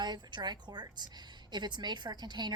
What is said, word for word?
dry quartz. If it's made for a container,